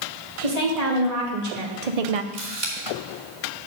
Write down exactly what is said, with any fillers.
He sank down in a rocking chair to think next.